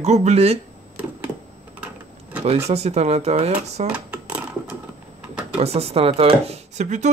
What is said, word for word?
Gobelet. Attendez, ça c'est à l'intérieur, ça. Ouais, ça c'est à l'intérieur. C'est plutôt